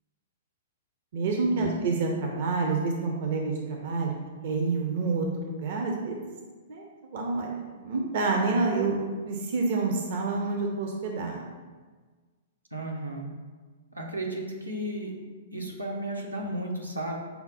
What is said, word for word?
Mesmo que às vezes é trabalho, às vezes tem um colega de trabalho que quer ir em um outro lugar, às vezes, né, falar: "Olha, não dá, né, eu preciso ir almoçar lá onde eu estou hospedado". Aham. Acredito que isso vai me ajudar muito, sabe.